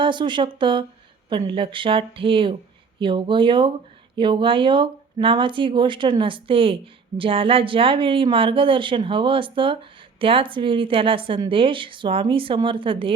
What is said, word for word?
असू शकतं. पण लक्षात ठेव, योगयोग योगायोग नावाची गोष्ट नसते. ज्याला ज्यावेळी मार्गदर्शन हवं असतं त्याच वेळी त्याला संदेश स्वामी समर्थ देत